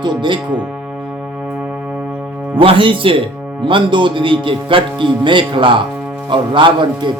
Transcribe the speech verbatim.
तो देखो वहीं से मंदोदरी के कट की मेखला और रावण के